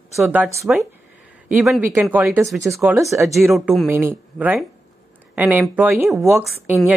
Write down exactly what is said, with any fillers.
So that's why even we can call it as, which is called as a zero to many, right? An employee works in a